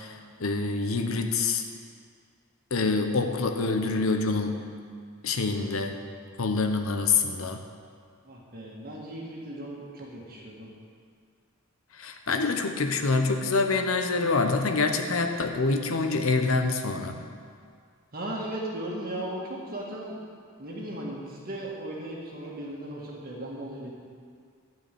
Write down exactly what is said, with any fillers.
e, Ygritte e, okla öldürülüyor Jon'un şeyinde, kollarının arasında. Ah be. Bence Ygritte'le Jon çok yakışıyordu. Bence de çok yakışıyorlar. Çok güzel bir enerjileri var. Zaten gerçek hayatta o iki oyuncu evlendi sonra. Ha evet gördüm ya. O çok zaten ne bileyim hani dizide oynayıp sonra birbirinden hoşlanıp evlenme olayı